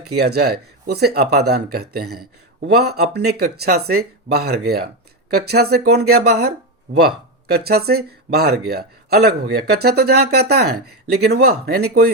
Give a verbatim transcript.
किया जाए उसे अपादान कहते हैं। वह अपने कक्षा से बाहर गया। कक्षा से कौन गया बाहर? वह कक्षा से बाहर गया, अलग हो गया। कक्षा तो जहाँ कहता है, लेकिन वह यानी कोई